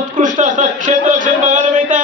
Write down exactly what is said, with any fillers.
उत्कृष्ट असा क्षेत्र बघायला मिळतं.